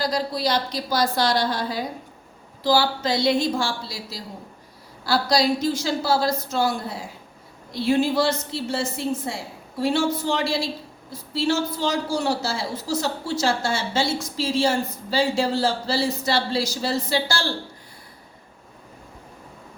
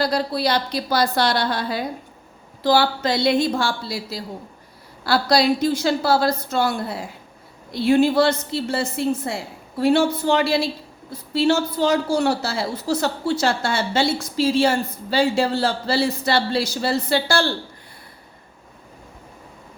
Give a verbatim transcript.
अगर कोई आपके पास आ रहा है तो आप पहले ही भाप लेते हो, आपका इंट्यूशन पावर स्ट्रांग है, यूनिवर्स की ब्लेसिंग्स है। क्वीन ऑफ स्वॉर्ड यानी क्वीन ऑफ स्वॉर्ड कौन होता है? उसको सब कुछ आता है, well experience, well develop, well establish, well settle.